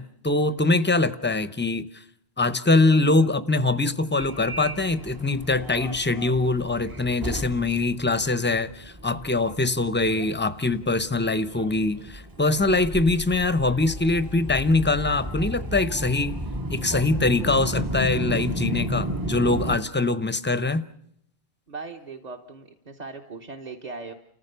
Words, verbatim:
तो तुम्हें क्या लगता है कि आजकल लोग अपने हॉबीज को फॉलो कर पाते हैं? इत, इतनी टाइट शेड्यूल और इतने, जैसे मेरी क्लासेस है, आपके ऑफिस हो गई, आपकी भी पर्सनल लाइफ होगी, पर्सनल लाइफ के बीच में यार हॉबीज के लिए भी टाइम निकालना आपको नहीं लगता एक सही एक सही तरीका हो सकता है लाइफ जीने का, जो लोग आजकल लोग मिस कर रहे हैं? भाई देखो, अब तुम इतने सारे क्वेश्चन लेके आए हो।